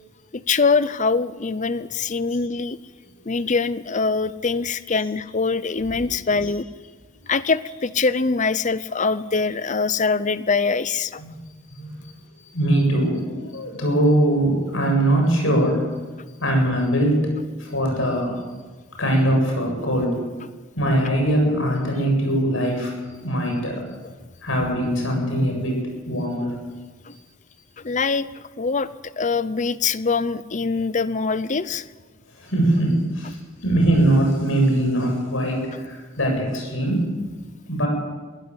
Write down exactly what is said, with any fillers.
It showed how even seemingly mundane uh, things can hold immense value. I kept picturing myself out there uh, surrounded by ice. Me too, though I'm not sure I'm uh, built for the kind of uh, cold. My ideal alternative life might uh, have been something a bit warmer. Like what? A beach bum in the Maldives? May not, maybe not quite that extreme, but